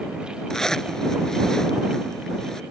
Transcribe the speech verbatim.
(no speech)